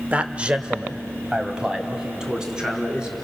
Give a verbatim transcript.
That gentleman, I replied, looking towards the traveler, is